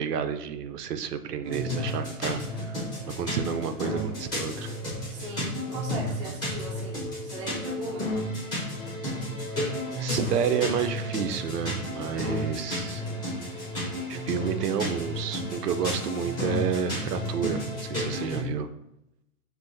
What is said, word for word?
pegada de você se surpreender, você achar que tá acontecendo alguma coisa, acontecendo outra. Sim. Qual série você assistiu assim? Você lembra alguma? Série é mais difícil, né? Mas de filme tem alguns. Um que eu gosto muito é Fratura. Não sei se você já viu.